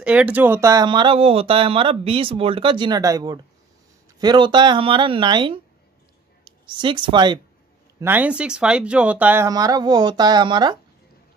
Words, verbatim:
Eight जो होता है हमारा वो होता है हमारा बीस वोल्ट का जीना डायोड। फिर होता है हमारा nine six five, nine six five जो होता है हमारा वो होता है हमारा